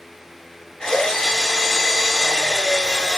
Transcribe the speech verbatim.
(no speech)